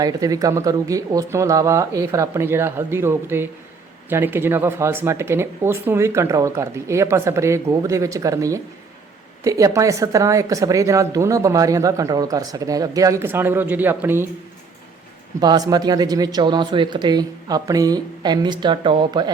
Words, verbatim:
Light ਤੇ ਵੀ ਕੰਮ ਕਰੂਗੀ। ਉਸ ਤੋਂ ਇਲਾਵਾ ਇਹ ਫਿਰ ਆਪਣੇ ਜਿਹੜਾ ਹਲਦੀ ਰੋਗ ਤੇ ਜਾਣੀ ਕਿ ਜਿਹਨੂੰ ਆਪਾਂ ਫਾਲਸਮੈਟ ਕਹਿੰਦੇ ਉਸ ਨੂੰ ਵੀ ਕੰਟਰੋਲ ਕਰਦੀ। ਇਹ ਆਪਾਂ ਸਪਰੇਅ ਗੋਭ ਦੇ ਵਿੱਚ ਕਰਨੀ ਹੈ ਤੇ ਆਪਾਂ ਇਸ ਤਰ੍ਹਾਂ ਇੱਕ ਸਪਰੇਅ ਦੇ ਨਾਲ ਦੋਨੋਂ ਬਿਮਾਰੀਆਂ ਦਾ ਕੰਟਰੋਲ ਕਰ ਸਕਦੇ ਹਾਂ। ਅੱਗੇ ਆ ਗਈ ਕਿਸਾਨ ਵੀਰੋ ਜਿਹੜੀ ਆਪਣੀ ਬਾਸਮਤੀਆਂ ਦੇ ਜਿਵੇਂ ਚੌਦਾਂ ਸੌ ਇੱਕ ਤੇ ਆਪਣੀ ਐਮੀ ਸਟਾਰ ਟੌਪ